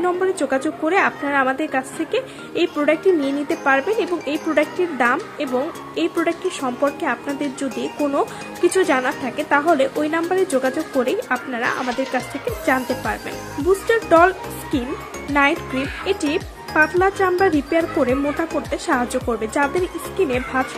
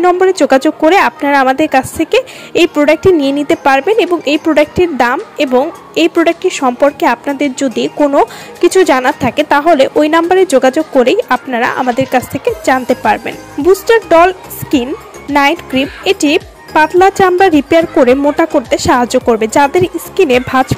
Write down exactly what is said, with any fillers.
নম্বরে যোগাযোগ করে আপনারা আমাদের কাছ থেকে এই প্রোডাক্টটি নিয়ে নিতে পারবেন এবং এই প্রোডাক্টটির দাম এবং এই প্রোডাক্টটি সম্পর্কে আপনাদের যদি কোনো কিছু জানার থাকে তাহলে ওই নম্বরে যোগাযোগ করেই আপনারা আমাদের কাছ থেকে জানতে পারবেন। Booster doll skin night cream, এটি পাতলা চামড়া রিপেয়ার করে মোটা করতে সাহায্য করবে। যাদের স্কিনে ভাঁজ